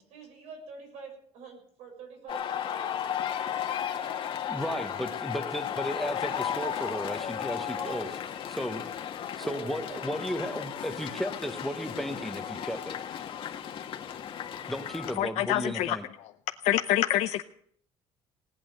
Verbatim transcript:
Excuse me, you had thirty-five for thirty-five. Right, but but the, but it adds up the score for her as she as she goes. So so what what do you have if you kept this? What are you banking if you kept it? Don't keep it. Forty-nine thousand three hundred. Thirty thirty thirty six.